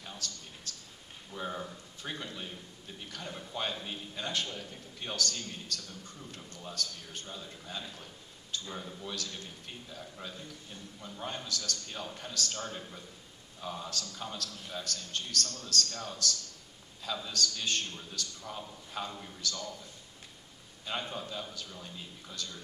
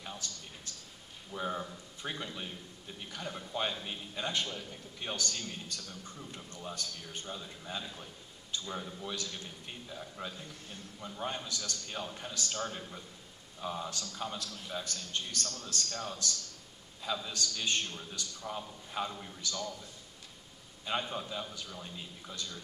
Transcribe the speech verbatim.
council meetings, where frequently there'd be kind of a quiet meeting. And actually, I think the P L C meetings have improved over the last few years rather dramatically, to where the boys are giving feedback. But I think in, when Ryan was S P L, it kind of started with uh, some comments coming back saying, gee, some of the scouts have this issue or this problem. How do we resolve it? And I thought that was really neat, because you're